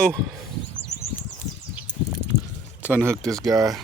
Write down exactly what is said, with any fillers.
So, trying to hook this guy.